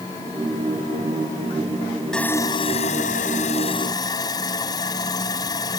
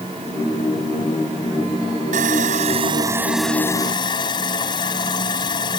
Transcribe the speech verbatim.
(no speech)